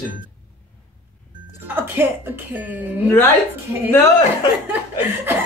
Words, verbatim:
Okay, okay. Right? Okay. No.